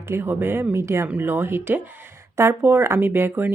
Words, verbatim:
রাখলে হবে মিডিয়াম লো হিটে। তারপর আমি বের করে